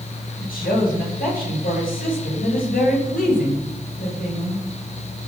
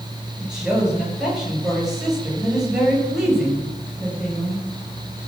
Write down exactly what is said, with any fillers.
It shows an affection for his sister that is very pleasing, said Galen.